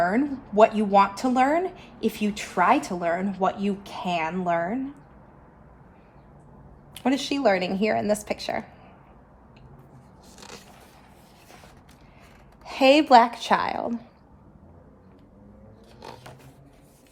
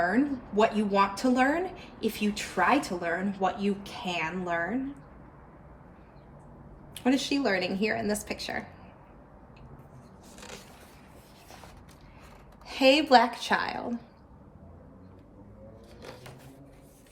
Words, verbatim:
learn what you want to learn, if you try to learn what you can learn. What is she learning here in this picture? Hey, black child.